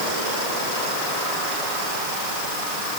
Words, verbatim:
(no speech)